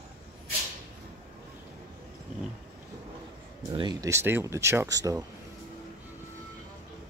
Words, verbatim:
They, they stay with the chucks though.